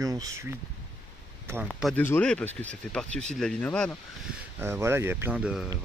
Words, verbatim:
On suit, enfin pas désolé parce que ça fait partie aussi de la vie nomade. Euh, voilà, il y a plein de